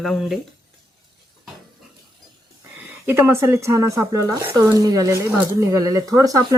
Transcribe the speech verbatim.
लावून दे. इथं मसाले छान असं आपल्याला तळून निघालेले भाजून निघालेले थोडंसं आपल्याला